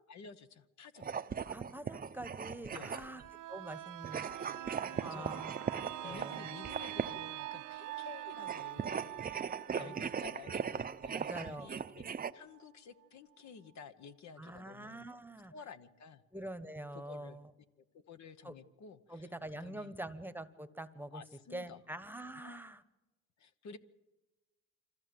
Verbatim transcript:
알려주죠. 파전. 아 파전까지. 아 너무 맛있는데. 그쵸. 왜냐면은 아. 이분들이 약간 팬케이크라고 어 맞아요. 있잖아요. 한국식 팬케이크이다 얘기하기가 너무 아. 수월하니까 고거를 그러네요. 네 고거를 거 정했고 거기다가 그다음에 양념장 해 갖고 딱 먹을 수 있게. 맞습니다. 아. 그리